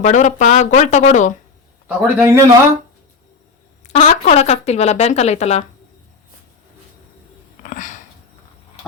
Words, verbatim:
ಬಡವರಪ್ಪ gold ತಗೋಡು. ತಗೊಂಡಿದ್ದ ಇನ್ನೇನು ಹಾಕೊಳಕ್ ಆಗ್ತಿಲ್ವಲ್ಲ, ಬ್ಯಾಂಕಲ್ಲಿ ಐತಲ್ಲ.